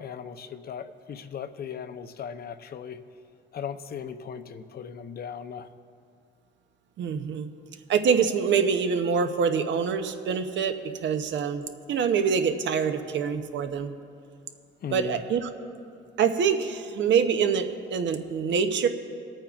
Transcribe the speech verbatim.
animals should die. We should let the animals die naturally. I don't see any point in putting them down. Uh, hmm I think it's maybe even more for the owner's benefit because, um, you know, maybe they get tired of caring for them. But, uh, mhm. you know, I think maybe in the in the nature